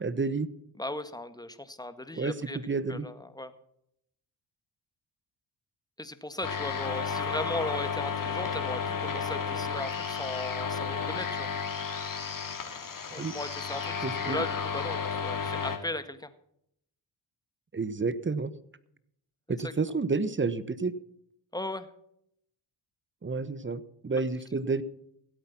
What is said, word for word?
à Dali. Bah, ouais, c'est un de je pense c'est un Dali et Ouais, c'est après il y a le couplé à truc, heu, Dali. là, ouais. Et c'est pour ça, tu vois? Genre, si vraiment elle aurait été intelligente, elle aurait pu commencer à dessiner un truc sans sans nous connaître, tu vois? Oui, Honnêtement, elle te fait un truc, sauf que là, du coup, bah, non, elle fait appel à quelqu'un. Exactement. Mais de C'est ça toute qui est façon, Dali, c'est ChatGPT. Ouais, ouais. Ouais, c'est ça. Bah, ils exploitent Dali.